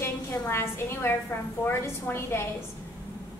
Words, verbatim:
Skin can last anywhere from four to twenty days.